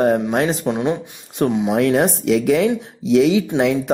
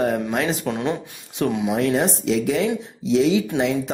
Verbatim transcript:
Minus பண்ணணும். So minus again eight ninth